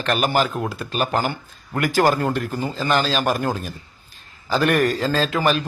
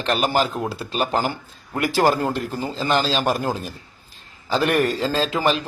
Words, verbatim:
കള്ളന്മാർക്ക് കൊടുത്തിട്ടുള്ള പണം വിളിച്ചു പറഞ്ഞുകൊണ്ടിരിക്കുന്നു എന്നാണ് ഞാൻ പറഞ്ഞു തുടങ്ങിയത്. അതിൽ എന്നെ ഏറ്റവും അത്ഭുതം